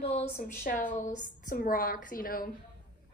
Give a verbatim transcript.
some shells, some rocks, you know,